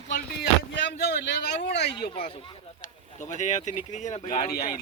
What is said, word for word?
પલટી અહીંથી આમ જાવ એટલે રોડ આવી ગયો પાછો તો પછી અહીંયાથી નીકળી જાય ને ગાડી અહીં